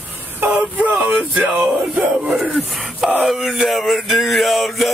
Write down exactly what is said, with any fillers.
I promise y'all I'll never, I'll never do y'all nothing.